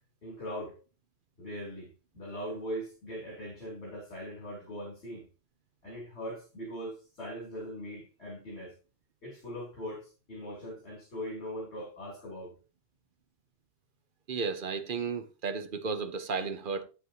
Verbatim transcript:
In crowd, rarely. The loud voice get attention but the silent hurts go unseen. And it hurts because silence doesn't mean emptiness. It's full of thoughts, emotions and story no one talk, ask about. Yes, I think that is because of the silent hurt